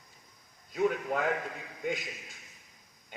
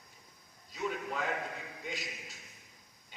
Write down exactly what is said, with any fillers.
You require to be patient